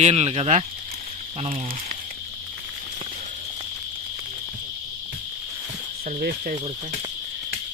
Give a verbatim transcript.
ఏనులు కదా మనము అసలు వేస్ట్ చేయకూడదు.